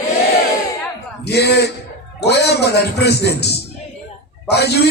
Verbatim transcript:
ndiye woyamba ngati president.